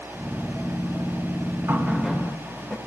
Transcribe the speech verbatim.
(no speech)